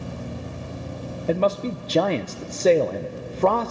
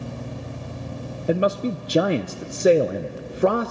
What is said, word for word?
It must be giants that sail in it, frost